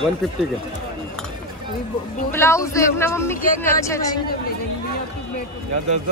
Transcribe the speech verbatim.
One fifty के। Blouse देखना mummy कितने अच्छे अच्छे।